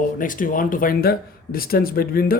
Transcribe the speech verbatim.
Next, you want to find the distance between the